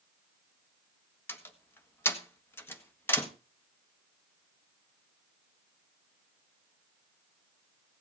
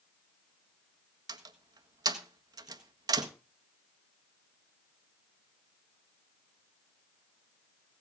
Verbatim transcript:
(no speech)